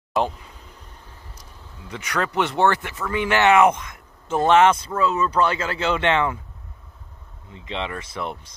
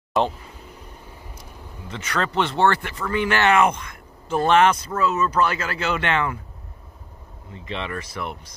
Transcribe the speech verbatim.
Well, the trip was worth it for me now. The last road we're probably going to go down. We got ourselves